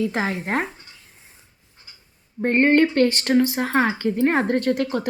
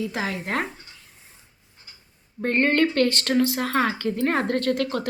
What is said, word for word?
ಇದೆ. ಬೆಳ್ಳುಳ್ಳಿ ಪೇಸ್ಟನ್ನು ಸಹ ಹಾಕಿದ್ದೀನಿ. ಅದ್ರ ಜೊತೆ ಕೊತ್ತಂಬರಿ